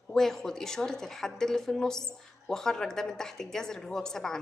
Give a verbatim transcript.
واخد اشارة الحد اللي في النص واخرج ده من تحت الجذر اللي هو بسبعة